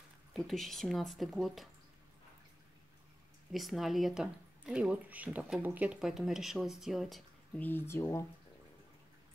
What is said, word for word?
две тысячи семнадцатый год. Весна-лето. И вот, в общем, такой букет, поэтому я решила сделать видео.